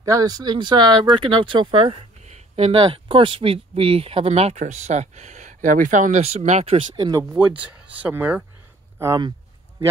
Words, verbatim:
yeah, this thing's uh, working out so far. And uh, of course, we, we have a mattress. Uh, yeah, we found this mattress in the woods somewhere. Um,